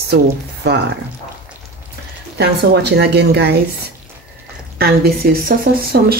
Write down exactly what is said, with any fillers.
so far. Thanks for watching again, guys, and this is Sasa Some